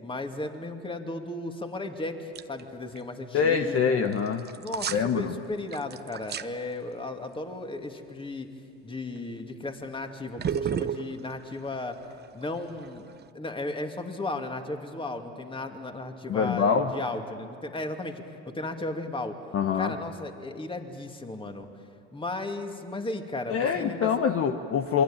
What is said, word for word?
Mas é do mesmo criador do Samurai Jack, sabe? Que desenho mais antigo. Sei, sei, aham. Uhum. Nossa, lembro. Super, super irado, cara. É, eu adoro esse tipo de, de, de criação narrativa. O pessoal chama de narrativa não... não é, é só visual, né? Narrativa visual. Não tem na, narrativa verbal? De áudio, né? Não tem, é, exatamente. Não tem narrativa verbal. Uhum. Cara, nossa, é iradíssimo, mano. Mas, mas aí, cara... É, então, mas o, o Flow